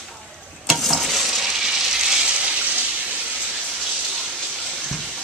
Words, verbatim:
(no speech)